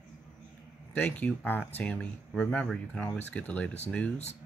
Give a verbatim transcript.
Thank you, Aunt Tammy. Remember, you can always get the latest news,